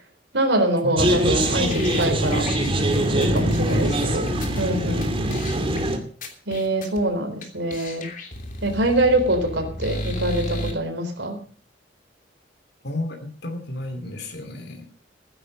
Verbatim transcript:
長野の方は多分入って近いから。えー、そうなんですね。え、海外旅行とかって行かれたことありますか？あんま行ったことないんですよね。